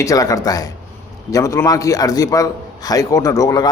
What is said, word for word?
चला करता है। जमतुल उलमा की अर्जी पर हाई कोर्ट ने रोक लगा